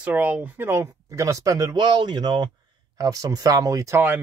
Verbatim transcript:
are all, you know, gonna spend it well, you know, have some family time.